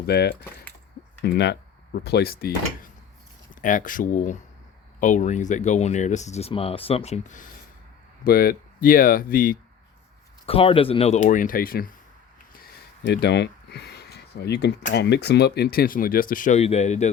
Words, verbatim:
that and not replace the actual O-rings that go in there. This is just my assumption. But yeah, the car doesn't know the orientation. It don't. So you can I'll mix them up intentionally just to show you that it doesn't.